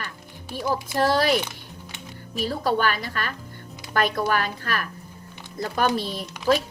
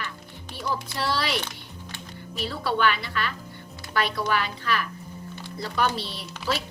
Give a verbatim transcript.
มีอบเชยมีลูกกระวานนะคะใบกระวานค่ะแล้วก็มีกล้วย